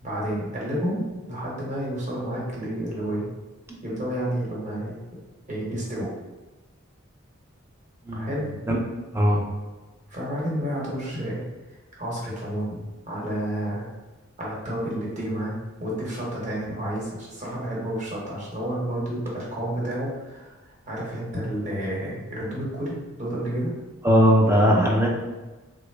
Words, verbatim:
بعدين قلبهم لحد ما يوصلوا معاك للي هو ايه، يبدأوا يعني اللي هم ايه يستووا. مم. حلو. تم- اه. فبعدين بقى هترش عصرة ليمون على على التوابل اللي بتيجي معاه، وتضيف شطة تاني لو عايز، عشان الصراحة بحبه بالشطة عشان هو برضه بيبقى القوام بتاعه. عارف انت ال- الريد بول الكوري، دوق قبل كده؟ اه، ده حراق.